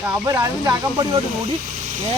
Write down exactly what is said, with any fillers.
അവർ അതിൻ്റെ അകമ്പടിയോട് കൂടി